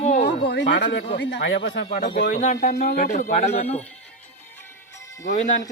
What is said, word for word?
పాడలు పెట్టుకో అయ్యప్ప స్వామి పాడలు గోవింద అంటున్నావు గోవిందానికి